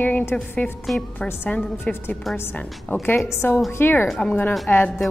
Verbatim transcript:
here into fifty percent and fifty percent. Okay, so here I'm gonna add the